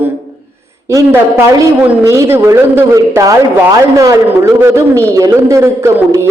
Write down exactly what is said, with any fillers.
இந்த பழி உன் மீது விழுந்துவிட்டால் வாழ்நாள் முழுவதும் நீ எழுந்திருக்க முடியாது.